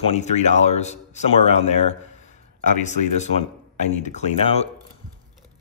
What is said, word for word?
twenty-three dollars, somewhere around there. Obviously this one I need to clean out.